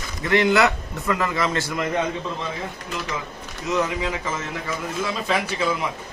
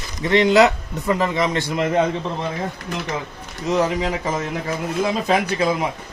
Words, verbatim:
கிரீனில் டிஃப்ரெண்டான காம்பினேஷன் மாதிரி. அதுக்கப்புறம் பாருங்கள் இன்னொரு கலர், இது ஒரு அருமையான கலர். என்ன கலர்? எல்லாமே ஃபேன்சி கலர் மாதிரி.